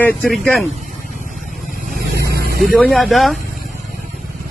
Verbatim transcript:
Cirigan. Videonya ada